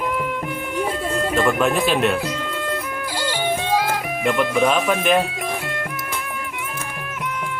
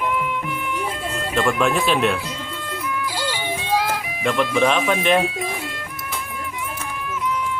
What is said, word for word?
Dapat banyak kan, Del? Dapat berapa, Del?